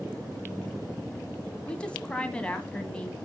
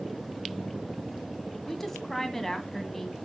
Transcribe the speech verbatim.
We describe it after nature.